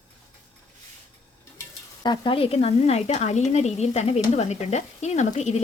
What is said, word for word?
തക്കാളിയൊക്കെ നന്നായിട്ട് അലിയുന്ന രീതിയിൽ തന്നെ വെന്ത് വന്നിട്ടുണ്ട്. ഇനി നമുക്ക് ഇതിൽ